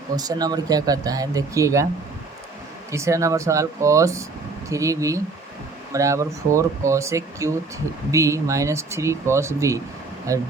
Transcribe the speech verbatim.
question number क्या कहता है, देखिएगा तीसरा नंबर सवाल, कॉस थ्री बी बराबर four cosec Q B minus three cos B,